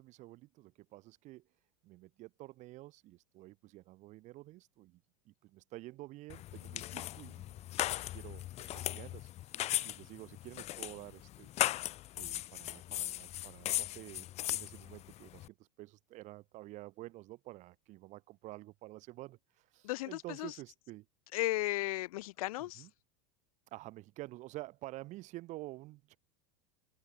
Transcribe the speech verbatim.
de mis abuelitos. Lo que pasa es que me metí a torneos y estoy pues ganando dinero de esto y, y pues me está yendo bien, tengo mi equipo y quiero ganas. Y les digo, si quieren les puedo dar este, eh, para, para, para, no sé, en ese momento que doscientos pesos eran todavía buenos, ¿no? Para que mi mamá comprara algo para la semana. ¿doscientos Entonces, pesos este, eh, mexicanos? Uh-huh. Ajá, mexicanos. O sea, para mí siendo un